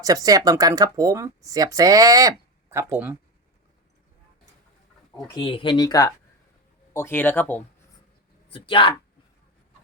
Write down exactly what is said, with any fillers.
แซ่บๆนำกันครับผมแซ่บๆครับผมโอเคแค่นี้ก็โอเคแล้วครับผมสุดยอด